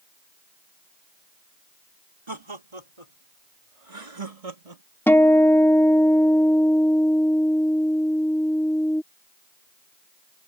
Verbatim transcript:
(no speech)